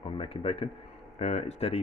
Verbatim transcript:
on making bacon. Uh, it's dead easy.